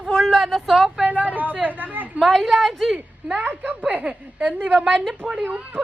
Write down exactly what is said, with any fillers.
full എന്ന സോഫയിലോ മൈലാഞ്ചി makeup എന്നിവ മഞ്ഞപ്പൊടി ഉപ്പ്